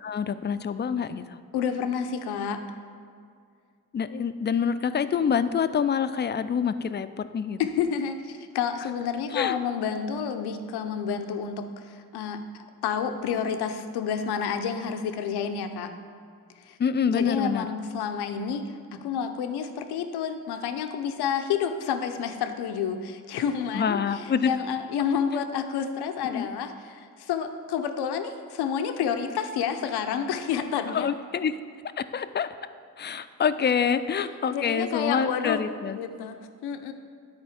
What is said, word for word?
Eee, udah pernah coba nggak gitu? Udah pernah sih, Kak. Da in dan menurut Kakak itu membantu atau malah kayak, "Aduh makin repot nih," gitu? Kalau sebenarnya kalau membantu lebih ke membantu untuk, eee, tahu prioritas tugas mana aja yang harus dikerjain ya, Kak. Mhm, Jadi bener bener. memang selama ini aku ngelakuinnya seperti itu, makanya aku bisa hidup sampai semester tujuh. Cuman Wah, udah yang, eee, yang membuat aku stres Mhm. adalah se kebetulan nih semuanya prioritas ya sekarang kelihatannya. Oke. Oke oke, Jadinya semua kayak waduh prioritas. gitu, mhm.